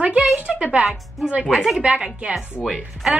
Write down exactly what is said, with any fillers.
Like, yeah, you should take that back. He's like, Wait. I take it back, I guess. Wait. And